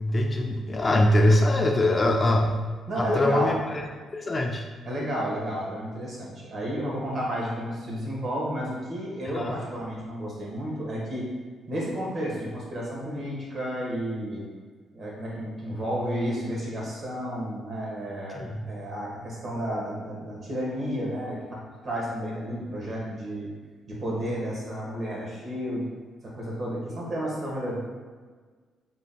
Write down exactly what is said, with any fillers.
Entendi. Ah, interessante, a a Não, a é trama me legal. parece interessante. É legal, é legal, é muito interessante. Aí eu não vou contar mais de como isso se desenvolve, mas o que eu Aham. particularmente não gostei muito é que, nesse contexto de conspiração política e, eh, né, que que envolve isso, investigação, eh Sim. eh, a questão da da da da tirania, né, que está por trás também ali do projeto de de poder dessa mulher, a Shield, essa coisa toda, que são temas que são relevan